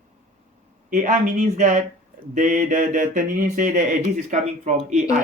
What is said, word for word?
A I meanings that they the the say that eh this is coming from A I